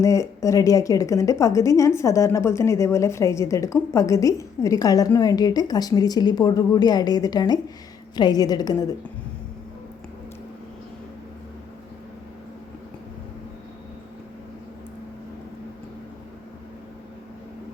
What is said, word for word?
റെഡിയാക്കി എടുക്കുന്നുണ്ട്. പകുതി ഞാൻ സാധാരണ പോലെ തന്നെ ഇതേപോലെ ഫ്രൈ ചെയ്തെടുക്കും, പകുതി ഒരു കളറിന് വേണ്ടിയിട്ട് കാശ്മീരി ചില്ലി പൗഡർ കൂടി ആഡ് ചെയ്തിട്ടാണ് ഫ്രൈ ചെയ്തെടുക്കുന്നത്.